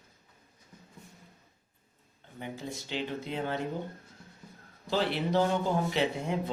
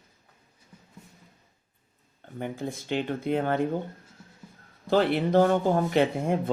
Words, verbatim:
Mental state होती है हमारी वो। तो इन दोनों को हम कहते हैं